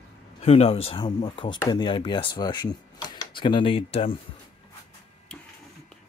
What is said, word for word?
who knows, um, of course being the A B S version, it's going to need um,